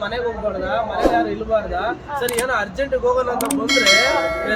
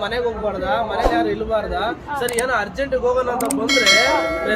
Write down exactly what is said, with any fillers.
ಮನೆಗೆ ಹೋಗ್ಬಾರ್ದ, ಮನೆಗೆ ಯಾರು ಇಲ್ಬಾರ್ದ. ಸರಿ ಏನೋ ಅರ್ಜೆಂಟ್ ಹೋಗೋಣ ಅಂತ ಬಂದ್ರೆ